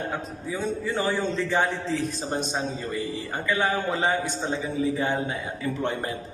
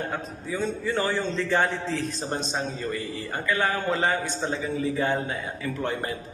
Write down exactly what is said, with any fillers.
At yung, you know, yung legality sa bansang U A E, ang kailangan mo lang is talagang legal na employment.